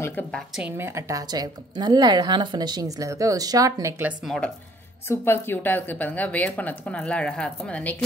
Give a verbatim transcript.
உங்களுக்கு back செயின்மே attach ஆகிருக்கும். நல்ல அழகான ஃபினிஷிங்ஸில் இருக்குது. ஒரு ஷார்ட் நெக்லஸ் மாடல் சூப்பர் க்யூட்டாக இருக்குது பாருங்கள். வேர் பண்ணதுக்கும் நல்லா அழகாக இருக்கும். அந்த நெக்லஸ்